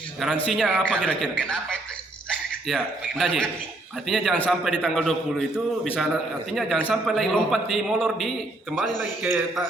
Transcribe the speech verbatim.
Garansinya apa kira-kira? Kenapa itu? Ya, Najib. Artinya jangan sampai di tanggal dua puluh itu bisa, artinya jangan sampai lagi lompat di molor di kembali lagi ke